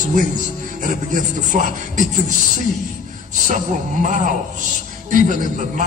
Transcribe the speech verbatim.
wings and it begins to fly. It can see several miles even in the night.